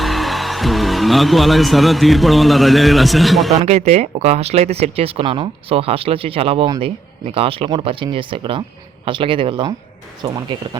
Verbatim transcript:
నాకు అలాగే సరదా తీర్పడం వల్ల రజా రాసా. మొత్తానికైతే ఒక హాస్టల్ అయితే సెట్ చేసుకున్నాను. సో హాస్టల్ వచ్చి చాలా బాగుంది, మీకు హాస్టల్ కూడా పరిచయం చేస్తే ఇక్కడ హాస్టల్కి అయితే వెళ్దాం. సో మనకి ఇక్కడ